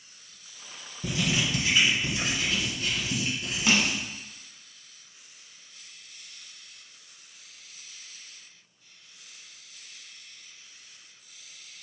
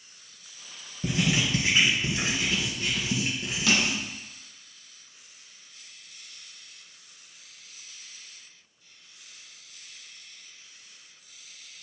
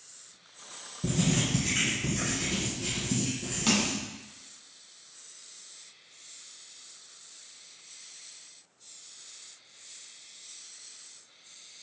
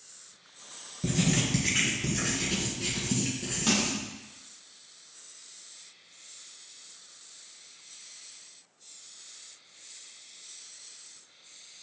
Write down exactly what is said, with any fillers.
(no speech)